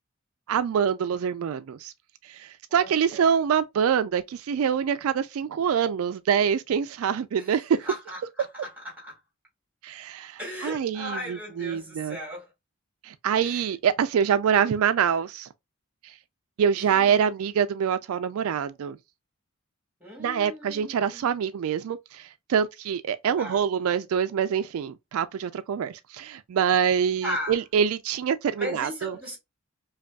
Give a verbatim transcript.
amando Los Hermanos. Só que eles são uma banda que se reúne a cada cinco anos, dez, quem sabe, né. Aí, Ai, meu Deus do menina, céu. aí, eh, assim, eu já morava em Manaus, e eu já Hum. era amiga do meu atual namorado. Na época a gente era só Hum. amigo mesmo, tanto que é é um Tá, rolo nós dois, mas enfim, papo de outra conversa. Mas tá. ele ele tinha Mas isso terminado.